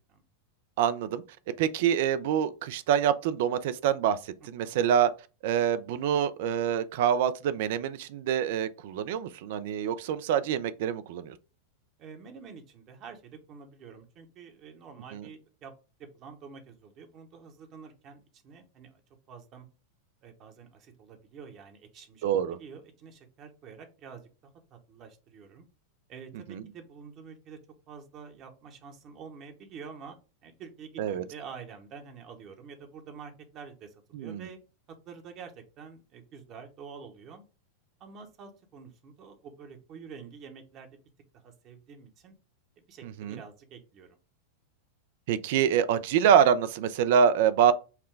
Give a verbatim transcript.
Anladım. E, peki, eee, bu kıştan yaptığın domatesten Hı bahsettin. hı. Mesela, eee, bunu, eee, kahvaltıda menemen için de, eee, kullanıyor musun? Hani, yoksa onu sadece yemeklere mi kullanıyorsun? Eee, menemen için de her şeyde kullanabiliyorum. Çünkü, eee, Hı normal hı. bir yap yapılan domates oluyor. Bunu da hazırlanırken içine, hani, çok fazla, eee, bazen asit olabiliyor, yani ekşimiş Doğru. olabiliyor. İçine şeker koyarak birazcık daha tatlılaştırıyorum. Eee, Hı tabii hı. ki de bulunduğum ülkede çok fazla yapma şansım olmayabiliyor ama, eee, Türkiye'ye Evet. gittiğimde ailemden, hani, alıyorum ya da burada marketlerde de satılıyor Hımm. ve tatları da gerçekten, eee, güzel, doğal oluyor. Ama salça konusunda o böyle koyu rengi yemeklerde bir tık daha sevdiğim için, eee, bir Hı şekilde hı. birazcık ekliyorum. Peki, eee, acıyla aran nasıl? Mesela, eee, ba